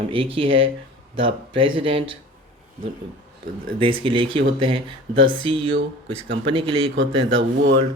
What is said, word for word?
एक ही है, the president देश के लिए एक ही होते हैं, द सीईओ किसी कंपनी के लिए एक होते हैं, द वर्ल्ड